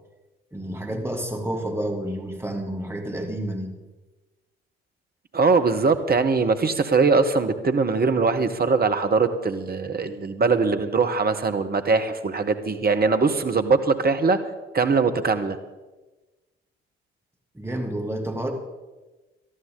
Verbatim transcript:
الحاجات بقى الثقافة بقى وال- والفن والحاجات القديمة دي. اه بالظبط، يعني مفيش سفرية أصلا بتتم من غير ما الواحد يتفرج على حضارة ال- ال- البلد اللي بنروحها مثلا، والمتاحف والحاجات دي. يعني أنا بص مظبط لك رحلة كاملة متكاملة. جامد والله. طب